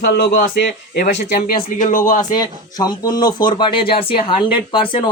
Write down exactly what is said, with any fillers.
logo আছে, এপাশে champions লিগের লোগো আছে, সম্পূর্ণ ফোর পার্টের জার্সি হান্ড্রেড পার্সেন্ট